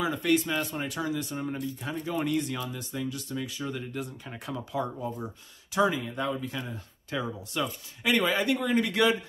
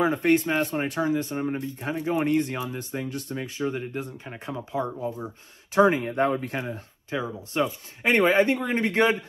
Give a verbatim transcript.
wearing a face mask when I turn this, and I'm going to be kind of going easy on this thing just to make sure that it doesn't kind of come apart while we're turning it. That would be kind of terrible. So anyway, I think we're going to be good.